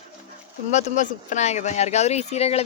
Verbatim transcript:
ತುಂಬ ತುಂಬ ಸೂಪರಾಗಿದೆ. ಯಾರಿಗಾದ್ರೂ ಈ ಸೀರೆಗಳ